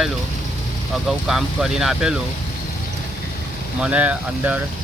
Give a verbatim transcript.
અગાઉ કામ કરીને આપેલું મને અંદર